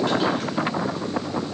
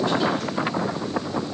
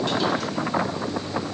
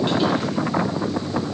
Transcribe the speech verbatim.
(no speech)